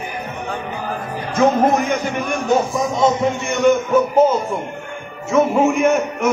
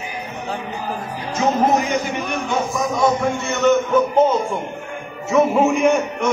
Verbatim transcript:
Cumhuriyetimizin doksan altıncı yılı kutlu olsun. Cumhuriyet